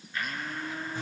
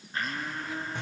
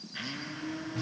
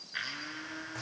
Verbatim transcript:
(no speech)